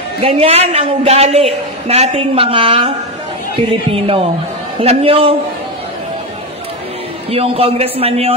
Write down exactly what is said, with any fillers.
Ganyan ang ugali nating mga Pilipino. Alam nyo, yung congressman nyo,